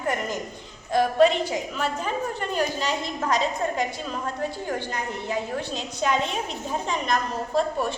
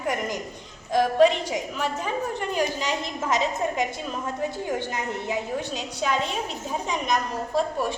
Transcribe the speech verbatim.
करणे. परिचय. मध्यान्ह भोजन योजना ही भारत सरकारची महत्त्वाची योजना आहे. या योजनेत शालेय विद्यार्थ्यांना मोफत पोषण